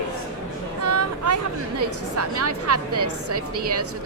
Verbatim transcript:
Uh, I haven't noticed that. I mean, I've had this over the years with